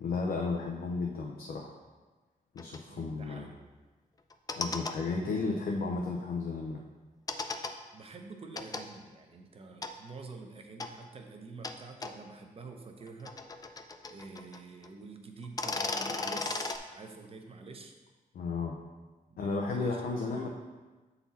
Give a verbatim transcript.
لا لا، انا بحبهم جدا بصراحه، بشوفهم أجمل حاجة. انت ايه اللي بتحبه عامة في حمزة نمرة؟ بحب كل اغانيه، يعني انت معظم الاغاني حتى القديمه بتاعته انا بحبها وفاكرها. إيه، والجديد بتاع معلش، عارف اغنيه معلش؟ اه، انا بحب حمزة نمرة